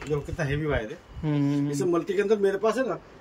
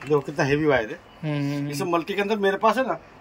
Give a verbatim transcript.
देखो कितना heavy wire है। इस मल्टी के अंदर मेरे पास है ना